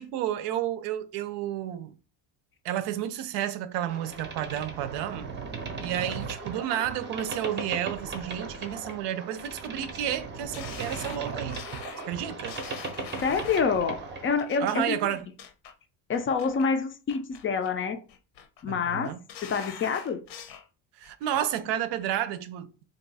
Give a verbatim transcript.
Tipo, eu, eu, eu... Ela fez muito sucesso com aquela música Padam Padam. E aí, tipo, do nada eu comecei a ouvir ela. Eu falei assim, gente, quem é essa mulher? Depois eu fui descobrir que, é, que, essa, que era essa louca aí. Você acredita? Sério? Eu, eu, ah, eu, e agora... eu só ouço mais os hits dela, né? Mas, uhum. Você tá viciado? Nossa, é cada pedrada, tipo...